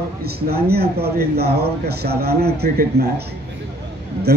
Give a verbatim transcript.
Islamia college Lahore का सालाना cricket match